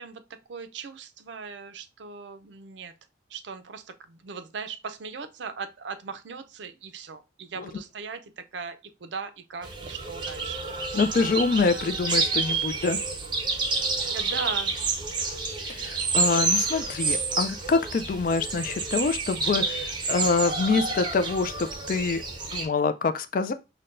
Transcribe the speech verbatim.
Прям вот такое чувство, что нет, что он просто, как бы, ну вот знаешь, посмеется, от отмахнется и всё. И я буду стоять и такая: и куда, и как, и что дальше? Ну ты же умная, придумай что-нибудь, да? Э, да. А, ну смотри, а как ты думаешь насчет того, чтобы, а, вместо того, чтоб ты думала, как сказа